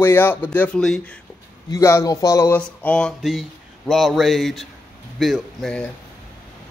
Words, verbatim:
way out, but definitely you guys gonna follow us on the Raw Rage build, man.